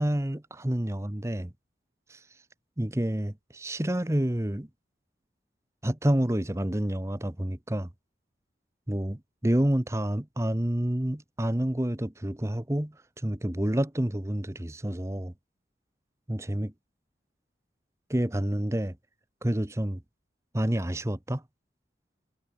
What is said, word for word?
하는 영화인데 이게 실화를 바탕으로 이제 만든 영화다 보니까 뭐 내용은 다 안, 아는 거에도 불구하고 좀 이렇게 몰랐던 부분들이 있어서 좀 재밌게 봤는데 그래도 좀 많이 아쉬웠다?